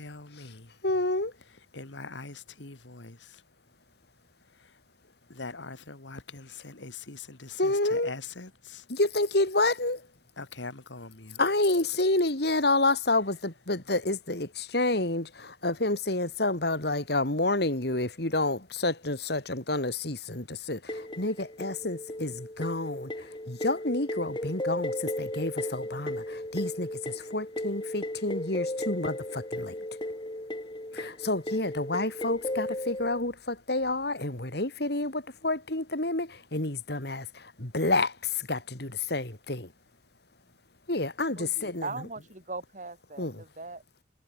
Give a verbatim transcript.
tell me mm-hmm. in my Ice-T voice that Arthur Watkins sent a cease and desist mm-hmm. to Essence? You think it wasn't? Okay, I'm gonna go on mute. I ain't seen it yet. All I saw was the but the is the exchange of him saying something about like I'm warning you if you don't such and such I'm gonna cease and desist. Nigga, Essence is gone. Young Negro been gone since they gave us Obama. These niggas is fourteen, fifteen years too motherfucking late. So yeah, the white folks gotta figure out who the fuck they are and where they fit in with the fourteenth Amendment, and these dumbass blacks got to do the same thing. Yeah, I'm just sitting. I don't want you to go past that because mm. that